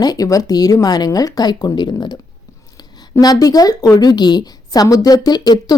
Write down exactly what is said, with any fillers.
ഇവർ തീരുമാനങ്ങൾ കൈക്കൊണ്ടിരുന്നത്. നദികൾ ഒഴുകി സമുദ്രത്തിൽ എത്തുന്ന